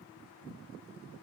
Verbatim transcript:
(no speech)